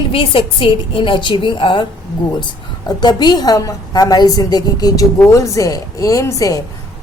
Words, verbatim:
we succeed in achieving our goals. और तभी हम हमारी ज़िंदगी के जो गोल्स है, एम्स है,